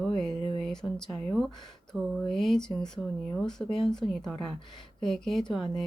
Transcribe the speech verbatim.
엘르의 손자요 도의 증손이요 숲의 현손이더라. 그에게 두 아내가